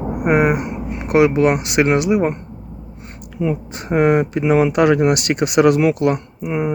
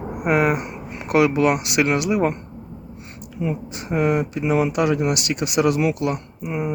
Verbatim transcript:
коли була сильна злива, от, під навантаження настільки все розмокло,